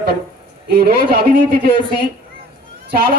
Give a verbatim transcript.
ఈ రోజు అవినీతి చేసి చాలా